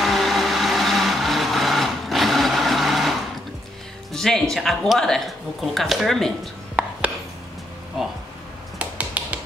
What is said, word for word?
Gente, agora vou colocar fermento. Ó.